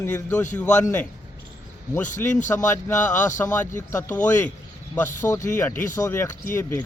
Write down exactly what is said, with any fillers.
નિર્દોષ યુવાનને મુસ્લિમ સમાજના અસામાજિક તત્વોએ બસોથી અઢીસો વ્યક્તિએ ભેગા